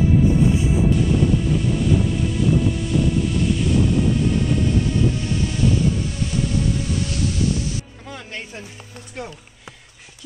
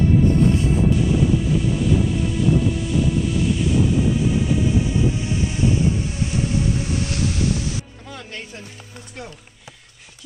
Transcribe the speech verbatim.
Come on, Nathan, let's go.